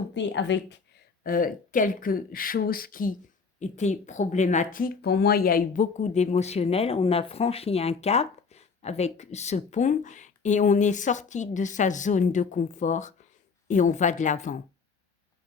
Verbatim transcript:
avec euh, quelque chose qui était problématique. Pour moi, il y a eu beaucoup d'émotionnel. On a franchi un cap avec ce pont et on est sorti de sa zone de confort et on va de l'avant.